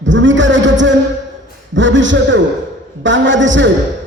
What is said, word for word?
ভূমিকা রেখেছেন। ভবিষ্যতেও বাংলাদেশের